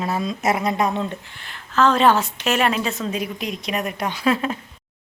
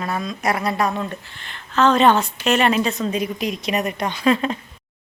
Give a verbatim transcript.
ഇറങ്ങണ്ടാന്നുണ്ട്. ആ ഒരു അവസ്ഥയിലാണ് എൻ്റെ സുന്ദരിക്കുട്ടി ഇരിക്കുന്നത് കേട്ടോ.